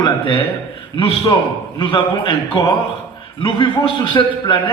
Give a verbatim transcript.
La terre, nous sommes, nous avons un corps, nous vivons sur cette planète.